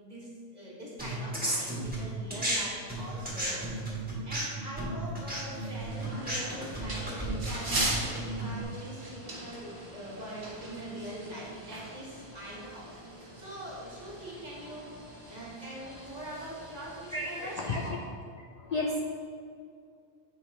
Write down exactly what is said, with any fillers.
this uh, this kind of science is a real life horoscope. And I hope uh, the present hear this kind because we are just human uh, world in a real life. That is I know. So Shruti, can you uh, tell me more about your horoscope? Yes,